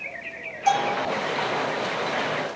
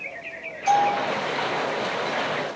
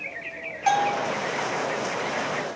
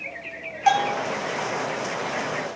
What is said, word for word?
(no speech)